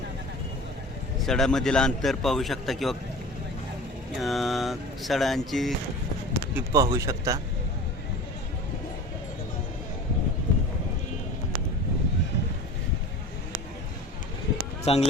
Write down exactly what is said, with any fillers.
सडामधील अंतर पाहू शकता किंवा सडांची ही पाहू शकता. चांगल्या